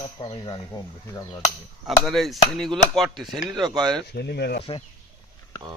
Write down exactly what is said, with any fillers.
আমি জানি কম বেশি দাম লাগে আপনার এই শ্রেণীগুলো করতে শ্রেণীটা কয় শ্রেণী মেল আছে